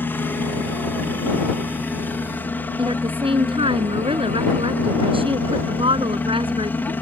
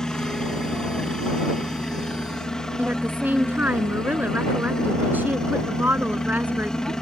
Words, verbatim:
And at the same time, Marilla recollected that she had put the bottle of raspberry pepper